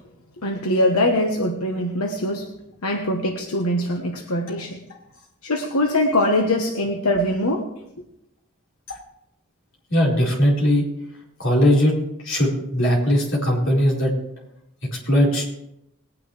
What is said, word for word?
And clear guidance would prevent misuse and protect students from exploitation. Should schools and colleges intervene more? Yeah, definitely. College should blacklist the companies that exploit